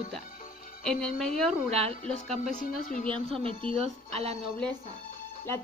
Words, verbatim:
En el medio rural, los campesinos vivían sometidos a la nobleza.